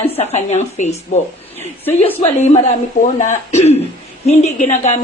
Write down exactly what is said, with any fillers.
sa kanyang Facebook. So usually marami po na hindi ginagamit